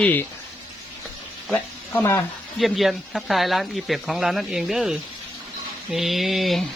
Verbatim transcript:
ที่แวะเข้ามาเยี่ยมเยียนทักทายร้านอีเป็ดของเรานั่นเองเด้อนี่